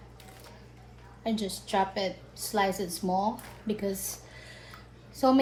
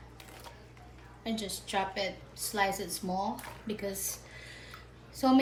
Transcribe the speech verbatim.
I just chop it, slice it small because so many